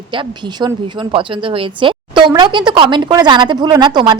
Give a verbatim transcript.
এটা ভীষণ ভীষণ পছন্দ হয়েছে। তোমরাও কিন্তু কমেন্ট করে জানাতে ভুলো না তোমাদের